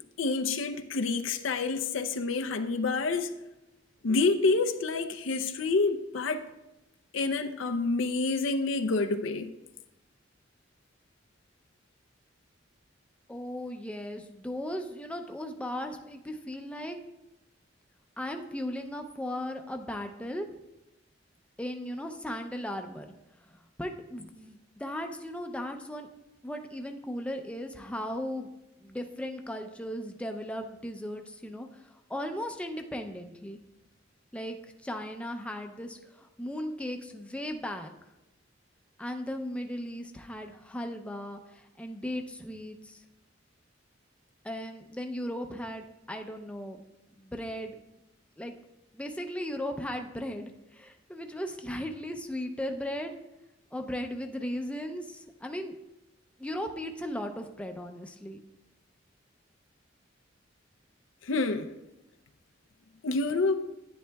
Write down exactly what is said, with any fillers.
Ancient Greek style sesame honey bars. They taste like history, but in an amazingly good way. Oh yes, those you know those bars make me feel like I'm fueling up for a battle in you know sandal armor. But that's you know that's one what even cooler is how different cultures develop desserts, you know, almost independently. Like China had this moon cakes way back, and the Middle East had halwa and date sweets, and then Europe had, I don't know, bread. Like basically Europe had bread which was slightly sweeter bread or bread with raisins. I mean, Europe eats a lot of bread, honestly. Europe